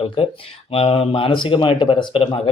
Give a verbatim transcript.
മാനസികമായിട്ട് പരസ്പരം അകൽ